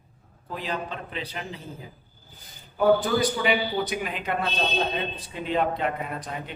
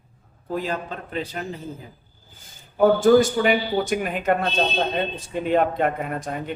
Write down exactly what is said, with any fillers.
कोई आप पर प्रेशर नहीं है। और जो स्टूडेंट कोचिंग नहीं करना चाहता है उसके लिए आप क्या कहना चाहेंगे?